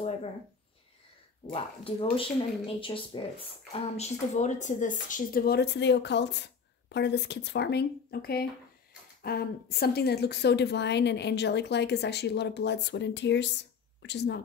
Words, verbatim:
However, wow, devotion and nature spirits. Um, she's devoted to this. She's devoted to the occult, part of this kids farming, okay? Um, something that looks so divine and angelic-like is actually a lot of blood, sweat, and tears, which is not